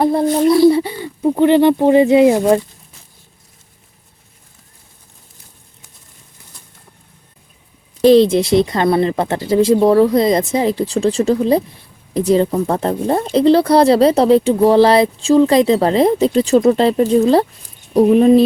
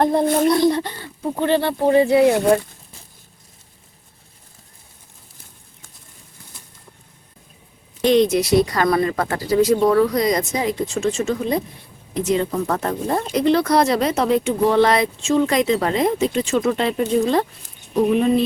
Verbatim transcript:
আল্লাহ আল্লাহ আল্লাহ, পুকুরে না পড়ে যাই আবার। এই যে সেই খারমানের পাতাটা, এটা বেশি বড় হয়ে গেছে, আর একটু ছোট ছোট হলে এই যে এরকম পাতাগুলো, এগুলো খাওয়া যাবে, তবে একটু গলায় চুলকাইতে পারে, তো একটু ছোট টাইপের যেগুলো ওগুলো নিয়ে